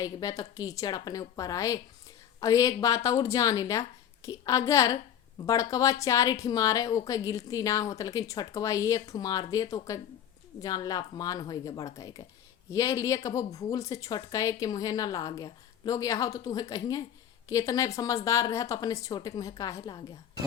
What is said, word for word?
गया तो कीचड़ अपने ऊपर आए। और एक बात और जान लिया कि अगर बड़कवा चार इठी मारे ओके गिलती ना होता, लेकिन छोटकवा एक ठू मार दिए तो ओके जान ला अपमान हो गया बड़का के। ये लिए कभो भूल से छोटकाए के मुँह न ला गया। लोग यहाँ तो तुम्हें कहिए कि इतने समझदार रहे तो अपने छोटे के मुँह काहे ला गया।